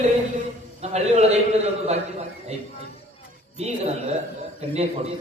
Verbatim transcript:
ನಮ್ಮ ಹಳ್ಳಿ ಒಳಗೆ ಐದು ಬೀಗರಂದ್ರೆ ಕನ್ಯೆ ಕೊಡಿ